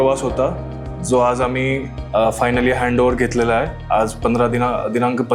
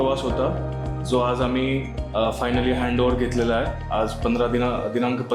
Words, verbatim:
प्रवास होता जो आज आम्ही फायनली हँडओव्हर घेतलेला आहे. आज पंधरा दिना दिनांक